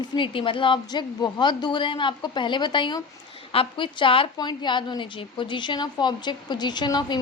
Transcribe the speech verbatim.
Infinity मतलब object बहुत दूर है, मैं आपको पहले बताई हूँ। आपको चार पॉइंट याद होने चाहिए, position of object, position of